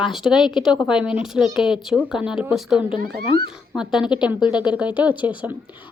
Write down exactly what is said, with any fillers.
ఫాస్ట్గా ఎక్కితే ఒక ఫైవ్ మినిట్స్లో ఎక్కేయచ్చు, కానీ అలిపోస్తూ ఉంటుంది కదా. మొత్తానికి టెంపుల్ దగ్గరికి అయితే వచ్చేసాం.